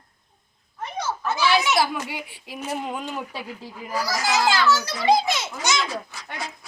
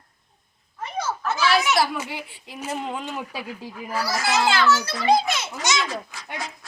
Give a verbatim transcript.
നമുക്ക് ഇന്ന് മൂന്ന് മുട്ട കിട്ടിയിട്ടുണ്ട്. നമ്മുടെ കാണാൻ മുട്ട ഒന്നുമില്ലല്ലോ എവിടെ